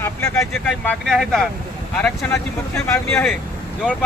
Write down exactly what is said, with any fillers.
आपल्या काही जे काही मागण्या आहेत, आरक्षणाची मुख्य मागणी आहे जवळपास